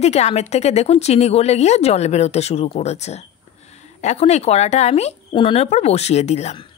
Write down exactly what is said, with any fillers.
এদিকে আমের থেকে দেখুন চিনি গলে গিয়ে জল বেরোতে শুরু করেছে। এখন এই কড়াটা আমি উনুনের উপর বসিয়ে দিলাম।